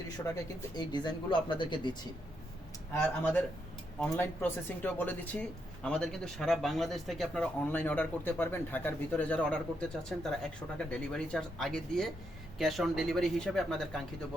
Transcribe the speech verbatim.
তিরিশশো টাকায় কিন্তু এই ডিজাইনগুলো আপনাদেরকে দিচ্ছি। আর আমাদের অনলাইন প্রসেসিংটাও বলে দিচ্ছি, আমাদের কিন্তু সারা বাংলাদেশ থেকে আপনারা অনলাইন অর্ডার করতে পারবেন। ঢাকার ভিতরে যারা অর্ডার করতে চাচ্ছেন তারা একশো টাকা ডেলিভারি চার্জ আগে দিয়ে ক্যাশ অন ডেলিভারি হিসাবে আপনাদের কাঙ্ক্ষিত